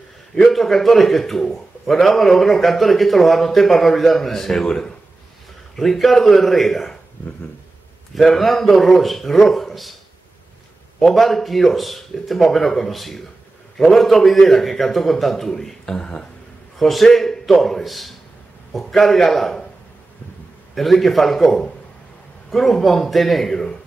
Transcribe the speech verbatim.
Y otros cantores que estuvo. Bueno, vamos a los otros cantores que estos los anoté para no olvidarme de Seguro. Ricardo Herrera, uh-huh. Fernando Rojas, Omar Quirós, este más o menos conocido, Roberto Videla, que cantó con Tanturi, uh-huh. José Torres, Oscar Galán, uh-huh. Enrique Falcón, Cruz Montenegro,